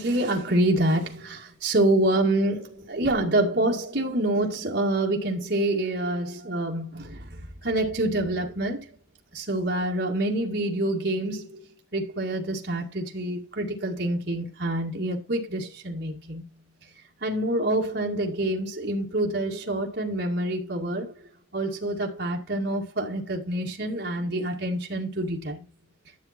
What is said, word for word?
Really agree that. So, um, yeah, the positive notes uh, we can say is um, connective development. So, where uh, many video games require the strategy, critical thinking, and a quick decision making. And more often, the games improve the short and memory power, also the pattern of uh, recognition and the attention to detail.